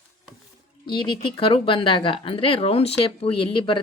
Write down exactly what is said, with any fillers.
ಈ ರೀತಿ ಕರು ಬಂದಾಗ ಅಂದರೆ ರೌಂಡ್ ಶೇಪು ಎಲ್ಲಿ ಬರುತ್ತೆ